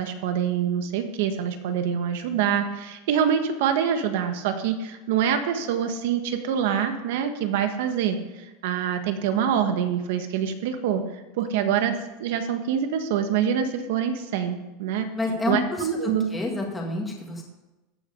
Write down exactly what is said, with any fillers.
elas podem não sei o quê, se elas poderiam ajudar, e realmente podem ajudar, só que não é a pessoa, assim, titular, né, que vai fazer. Ah, tem que ter uma ordem, e foi isso que ele explicou, porque agora s já são quinze pessoas, imagina se forem cem, né, Mas é não um é todo curso do mundo. quê exatamente que você